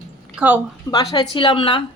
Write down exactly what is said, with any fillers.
খাও, বাসায় ছিলাম না।